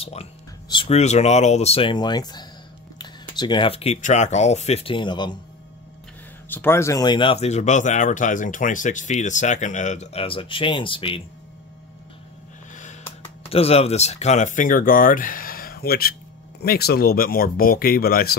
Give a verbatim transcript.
one. Screws are not all the same length, so you're going to have to keep track of all fifteen of them. Surprisingly enough, these are both advertising twenty-six feet a second as a chain speed. It does have this kind of finger guard, which makes it a little bit more bulky, but I